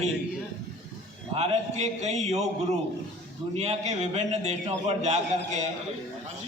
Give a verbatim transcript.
भारत के कई योग गुरु दुनिया के विभिन्न देशों पर जा कर के